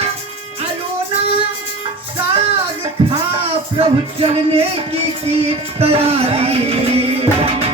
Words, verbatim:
साग खा प्रभु चलने की की तैयारी।